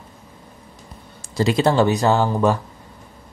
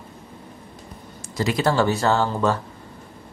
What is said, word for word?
Jadi kita nggak bisa ngubah